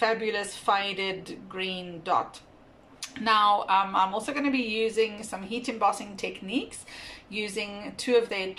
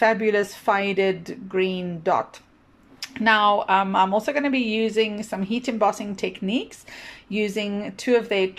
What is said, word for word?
fabulous faded green dot. Now um, I'm also going to be using some heat embossing techniques, using two of their